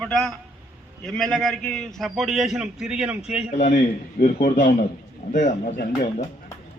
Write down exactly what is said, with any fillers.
MLA గారికి support చేసినాం, తిరిగినాం చేసినాం అని మీరు కోరుతా ఉన్నారు. అంతేగా మరి అంతే ఉందా?